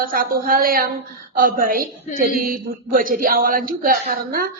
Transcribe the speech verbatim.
satu hal yang uh, baik hmm. jadi buat jadi awalan juga, karena